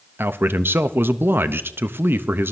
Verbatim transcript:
Alfred himself was obliged to flee for his